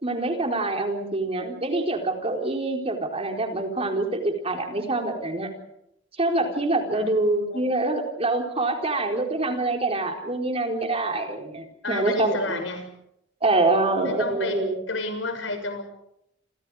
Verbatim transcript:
มันไม่สบายเอาจริงๆนะไม่ได้เกี่ยวกับเก้าอี้เกี่ยวกับอะไรแต่บางความรู้สึกอึดอัดอะไม่ชอบแบบนั้นอะชอบแบบที่แบบเราดูที่เราเราพอใจลูกไปทำอะไรก็ได้นู่นนี่นั่นก็ได้อะไรอย่างเงี้ยอ่านะมันอิสระไงเออไม่ต้องไปเกรงว่าใครจะ